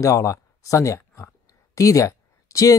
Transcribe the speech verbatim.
掉了三点啊。第一点，坚